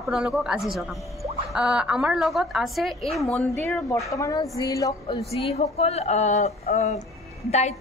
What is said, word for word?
আপোনালোকক আজি জনাম। আমাৰ লগত আছে এই মন্দিৰ বৰ্তমানৰ যি লোক যিসকল দায়িত্ব